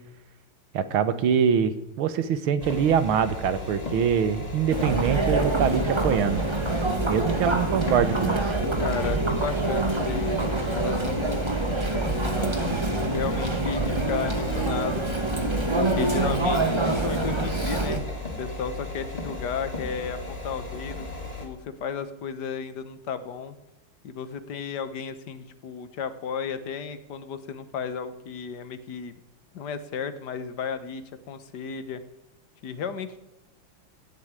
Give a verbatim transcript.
E acaba que você se sente ali amado, cara, porque independente ela não tá ali te apoiando, mesmo que ela não concorde com isso. Cara, que bacana ver isso. Realmente de ficar emocionado. Porque geralmente muito aqui, né? O pessoal só quer te julgar, quer apontar o dedo, você faz as coisas e ainda não tá bom. E você tem alguém assim que tipo, te apoia, até quando você não faz algo que é meio que não é certo, mas vai ali, te aconselha, te realmente